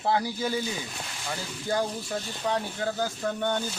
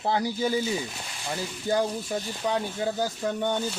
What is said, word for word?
पाहणी केलेली आणि त्या ऊसाची पाहणी करत असताना आणि